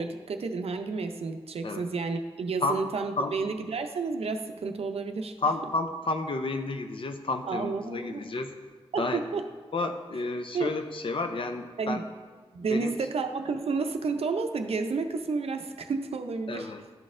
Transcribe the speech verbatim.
Dikkat edin hangi mevsim gideceksiniz? Evet. Yani yazın Tam tam tam göbeğinde giderseniz biraz sıkıntı olabilir. tam tam tam göbeğinde gideceğiz. Tam Temmuz'da Aa. gideceğiz. Daha ama e, şöyle bir şey var. Yani ben Yani benim denizde kalma kısmında sıkıntı olmaz da gezme kısmı biraz sıkıntı olabilir. evet.